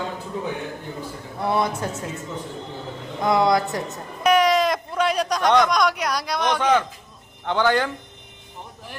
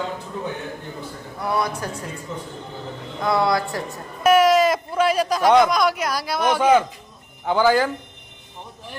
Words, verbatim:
ও আচ্ছা আচ্ছা ও আচ্ছা আচ্ছা পুরাই যেতে হাঙ্গামা हो गया হাঙ্গামা हो गया আবার আইয়েন